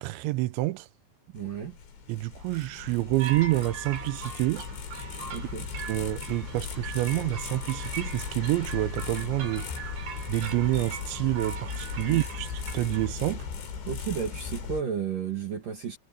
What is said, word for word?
très détente. Ouais. Et du coup, je suis revenu dans la simplicité. Ok. Euh, et parce que finalement, la simplicité, c'est ce qui est beau, tu vois. T'as pas besoin de, de te donner un style particulier, juste t'habiller simple. Ok, bah tu sais quoi, euh, je vais passer